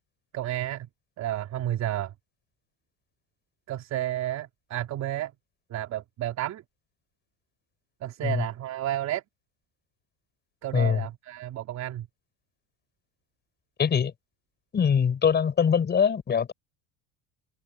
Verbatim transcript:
Câu A á, là hơn mười giờ. Câu C á- à câu B á, là bèo, bèo tắm. Câu C Ừ. là hoa violet. Câu D Ừ. là hoa bồ công anh. Thế thì ừ, tôi đang phân vân giữa bèo